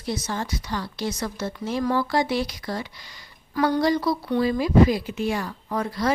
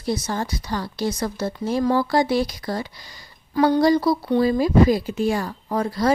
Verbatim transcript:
के साथ था। केशव दत्त ने मौका देखकर मंगल को कुएं में फेंक दिया और घर